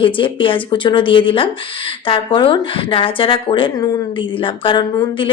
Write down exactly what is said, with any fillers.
ভেজে পেঁয়াজ কুচনো দিয়ে দিলাম। তারপরও নাড়াচাড়া করে নুন দিয়ে দিলাম, কারণ নুন দিলে